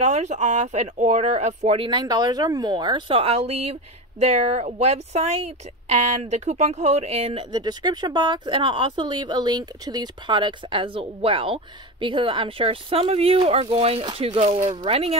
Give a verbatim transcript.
dollars off an order of forty-nine dollars or more. So I'll leave their website and the coupon code in the description box, and I'll also leave a link to these products as well, because I'm sure some of you are going to go running out